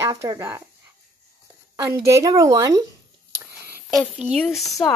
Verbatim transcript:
after that. On day number one, if you saw